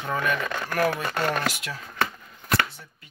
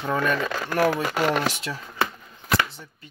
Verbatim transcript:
Отправляли новый полностью. Запить.